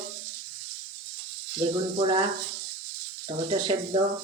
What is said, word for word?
বেগুন পোড়া, টমেটো সেদ্ধ,